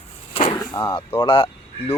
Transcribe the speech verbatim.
ആ തോട